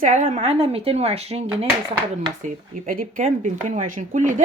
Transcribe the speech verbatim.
سعرها معانا ميتين وعشرين جنيه لصاحب النصيب. يبقى دي بكام؟ ب ميتين وعشرين. كل ده